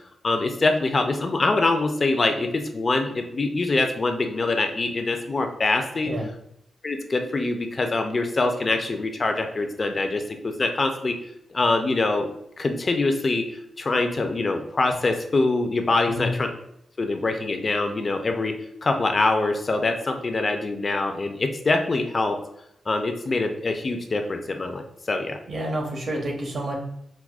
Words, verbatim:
Um, it's definitely helped. It's almo I would almost say, like, if it's one if u usually that's one big meal that I eat, and that's more fasting, Yeah. but it's good for you because, um, your cells can actually recharge after it's done digesting food. It's not constantly, um, you know, continuously trying to, you know, process food. Your body's not Mhm. trying food and breaking it down, you know, every couple of hours, so that's something that I do now, and it's definitely helped. Um, it's made a a huge difference in my life, so yeah. Yeah, no, for sure. Thank you so much.